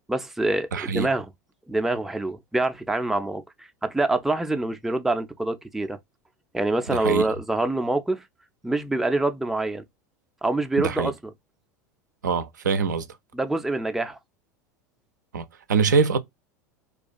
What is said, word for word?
بس آه، ده حقيقي. دماغه دماغه حلوه، بيعرف يتعامل مع مواقف. هتلاقي هتلاحظ انه مش بيرد على انتقادات كتيره. يعني مثلا ده حقيقي. لو ظهر له موقف، مش بيبقى ليه رد معين، او مش ده بيرد حقيقي. اصلا. اه، فاهم قصدك. ده جزء من نجاحه. اه، انا شايف